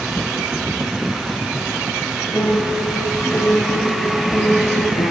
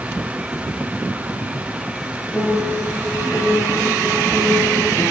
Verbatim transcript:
(no speech)